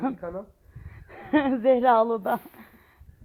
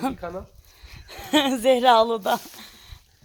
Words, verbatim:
Zehralı'da.